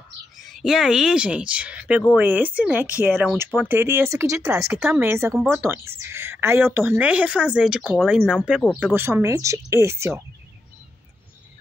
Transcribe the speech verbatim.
E aí, gente, pegou esse, né, que era um de ponteira, e esse aqui de trás, que também está com botões. Aí eu tornei refazer de cola e não pegou. Pegou somente esse, ó.